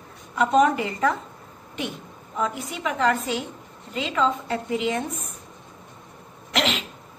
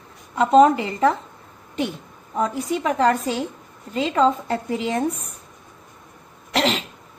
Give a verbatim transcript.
Upon delta T. और इसी प्रकार से रेट ऑफ अपीयरेंस